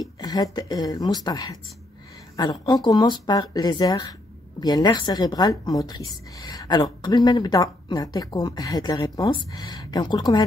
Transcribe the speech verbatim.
هاد المصطلحات. Alors on commence par les aires bien l'aire cérébrale motrice. Alors قبل ما نبدا نعطيكم هاد la réponse كنقول لكم